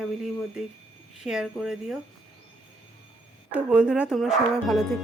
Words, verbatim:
ফ্যামিলির মধ্যে শেয়ার করে দিও। তো বন্ধুরা, তোমরা সবাই ভালো থেকো।